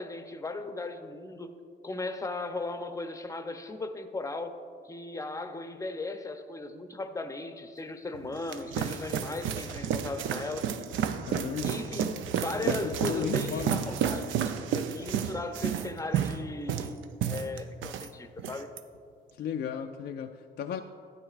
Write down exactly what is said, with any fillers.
gente, em vários lugares do mundo, começa a rolar uma coisa chamada chuva temporal, que a água envelhece as coisas muito rapidamente, seja o ser humano, seja os animais que entram em contato com ela. E várias coisas bem misturadas com esse cenário de é, ficção científica, sabe? Que legal, que legal. Tava